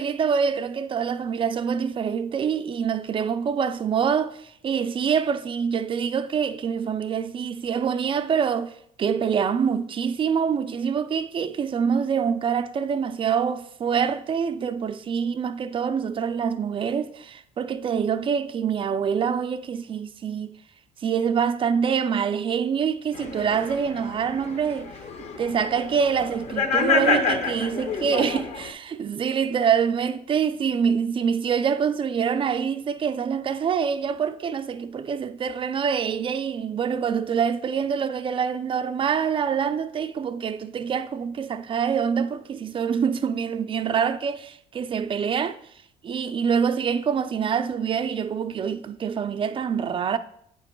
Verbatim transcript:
Lindo, porque yo creo que todas las familias somos diferentes y, y nos queremos como a su modo. Y sí, de por sí, yo te digo que, que mi familia sí, sí es unida, pero que peleamos muchísimo, muchísimo, que, que, que somos de un carácter demasiado fuerte, de por sí, más que todo nosotras las mujeres, porque te digo que, que mi abuela, oye, que sí, sí, sí es bastante de mal genio y que si tú la haces enojar, no, hombre, te saca que de las escrituras y que, que dice que sí, literalmente, si, mi- si mis tíos ya construyeron ahí, dice que esa es la casa de ella, porque no sé qué, porque es el terreno de ella, y bueno, cuando tú la ves peleando, luego ella la ves normal, hablándote, y como que tú te quedas como que sacada de onda, porque sí son, son bien, bien raros que, que se pelean, y, y luego siguen como si nada de sus vidas, y yo como que, uy, qué familia tan rara.